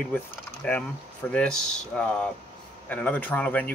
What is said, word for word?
with them for this uh, at another Toronto venue